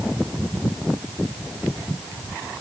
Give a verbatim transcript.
(no speech)